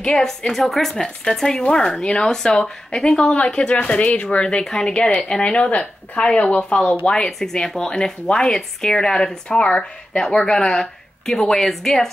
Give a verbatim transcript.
gifts until Christmas. That's how you learn, you know? So I think all of my kids are at that age where they kind of get it, and I know that Kaya will follow Wyatt's example, and if Wyatt's scared out of his tar that we're gonna give away his gifts,